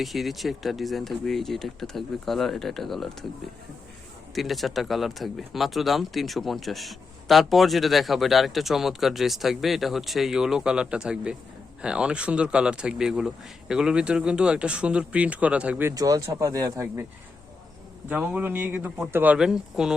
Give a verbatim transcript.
দেখিয়ে দিচ্ছি, একটা ডিজাইন থাকবে, এই যে এটা একটা থাকবে কালার, এটা একটা কালার থাকবে, তিনটা চারটা কালার থাকবে, মাত্র দাম তিনশো পঞ্চাশ। তারপর যেটা দেখাবো এটা আরেকটা চমৎকার ড্রেস থাকবে, এটা হচ্ছে ইয়েলো কালারটা থাকবে, হ্যাঁ অনেক সুন্দর কালার থাকবে এগুলো। এগুলোর ভিতরে কিন্তু একটা সুন্দর প্রিন্ট করা থাকবে, জল ছাপা দেওয়া থাকবে, জামাগুলো নিয়ে কিন্তু পড়তে পারবেন, কোনো